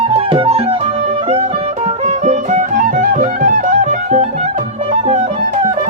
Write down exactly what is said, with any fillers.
(no speech)